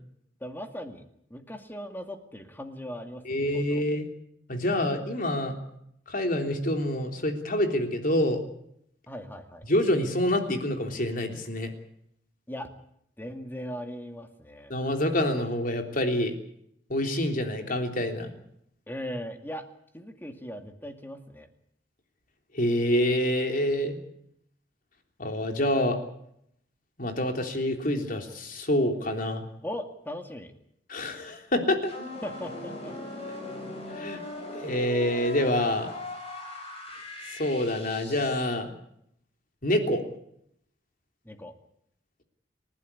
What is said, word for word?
だまさに昔をなぞってる感じはありますね。えー、あじゃあ今海外の人もそうやって食べてるけど、はいはいはい。徐々にそうなっていくのかもしれないですね。いや、全然ありますね。生魚の方がやっぱり美味しいんじゃないかみたいな。うん、いや、気づく日は絶対来ますね。へえ。ああ、じゃあ、また私クイズ出そうかな。お、楽しみ。えー、では、そうだな。じゃあ、猫。猫。